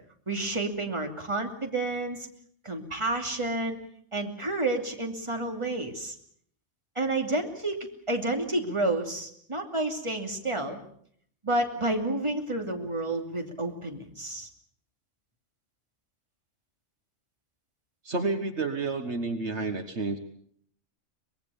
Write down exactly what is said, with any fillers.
reshaping our confidence, compassion, and courage in subtle ways. And identity, identity grows not by staying still, but by moving through the world with openness. So maybe the real meaning behind a change